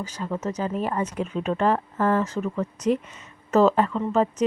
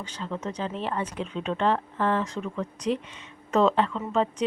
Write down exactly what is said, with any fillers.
স্বাগত জানিয়ে আজকের ভিডিওটা শুরু করছি। তো এখন বাজছে